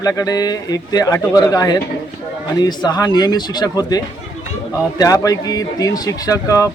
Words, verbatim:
आपल्याकडे एक ते आठ वर्ग आहेत आणि सहा नियमित शिक्षक होते, त्यापैकी तीन शिक्षक